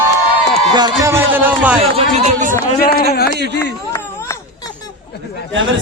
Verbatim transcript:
घरच्या बायचं नाव माय.